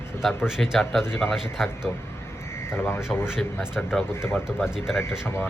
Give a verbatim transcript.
তো তারপর সেই চারটা যদি বাংলাদেশে থাকতো তাহলে বাংলাদেশ অবশ্যই ম্যাচটা ড্র করতে পারতো বা জিতার একটা সম্ভাবনা